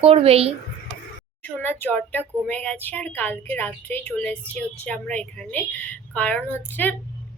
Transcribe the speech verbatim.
করবেই। সোনার জ্বরটা কমে গেছে আর কালকে রাত্রেই চলে এসেছি হচ্ছে আমরা এখানে, কারণ হচ্ছে